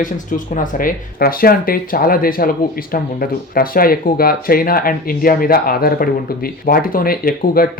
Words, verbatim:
Relations చూసుకున్నా సరే Russia అంటే చాలా దేశాలకు ఇష్టం ఉండదు. రష్యా ఎక్కువగా చైనా అండ్ ఇండియా మీద ఆధారపడి ఉంటుంది. వాటితోనే ఎక్కువగా